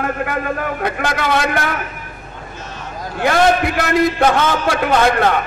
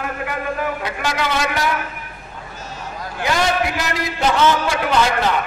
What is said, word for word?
काय झालं, घटला का वाढला? या ठिकाणी दहा पट वाढला.